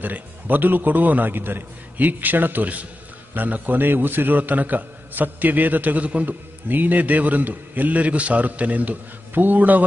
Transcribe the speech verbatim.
ಬದಲು ಕೊಡುವವನಾಗಿದ್ದರೆ ಈ ಕ್ಷಣ ತೋರಿಸು. ನನ್ನ ಕೊನೆ ಉಸಿರಿರೋ ತನಕ ಸತ್ಯವೇದ ತೆಗೆದುಕೊಂಡು ನೀನೇ ದೇವರೆಂದು ಎಲ್ಲರಿಗೂ ಸಾರುತ್ತೇನೆಂದು ಪೂರ್ಣವಾಗಿ